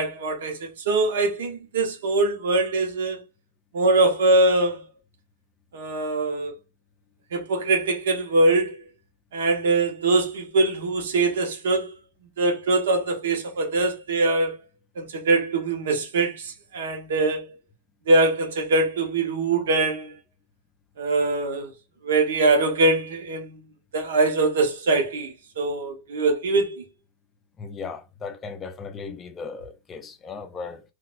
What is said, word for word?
and what I said. So I think this whole world is uh, more of a uh, hypocritical world, and uh, those people who say the truth, the truth on the face of others, they are considered to be misfits, and uh, they are considered to be rude and uh, very arrogant in the eyes of the society. So, do you agree with me? Yeah, that can definitely be the case, you know, but